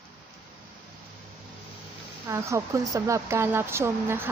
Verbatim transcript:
ขอบคุณสำหรับการรับชมนะคะ